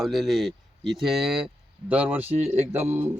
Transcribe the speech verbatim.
लावलेले. इथे दरवर्षी एकदम